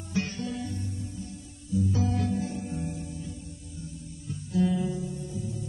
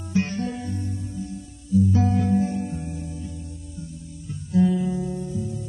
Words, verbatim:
(no speech)